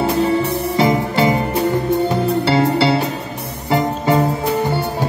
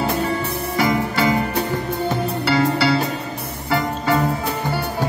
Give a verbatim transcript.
(no speech)